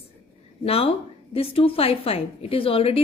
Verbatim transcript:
Now this two hundred fifty-five, it is already